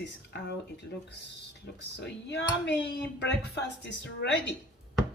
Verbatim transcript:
This is how it looks. Looks so yummy. Breakfast is ready.